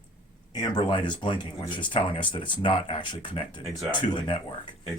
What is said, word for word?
amber light is blinking, which is telling us that it's not actually connected exactly. to the network. Exactly.